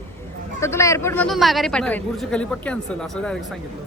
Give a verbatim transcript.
तर तुला एअरपोर्ट मधून माघारी पाठवेल. बुर्ज खलिफा कॅन्सल असं डायरेक्ट सांगितलं.